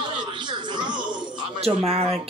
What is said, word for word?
Dramatic.